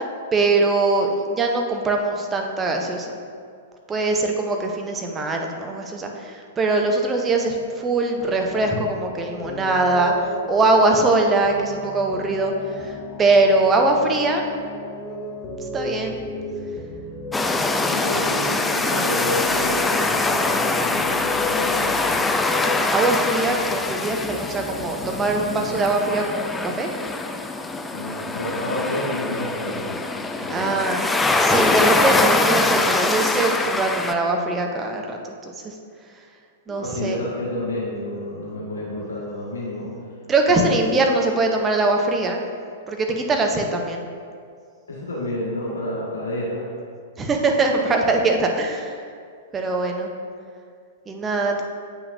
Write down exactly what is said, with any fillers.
pero ya no compramos tanta gaseosa. Puede ser como que fin de semana tomamos gaseosa, pero los otros días es full refresco, como que limonada o agua sola, que es un poco aburrido, pero agua fría está bien. Agua fría con bebidas, o sea, como tomar un vaso de agua fría con café. Ah, sí, de repente no sé, pero yo sé que voy a tomar agua fría cada rato, entonces no sé. Creo que hasta en invierno se puede tomar el agua fría, porque te quita la sed también. Para la dieta. Pero bueno, y nada,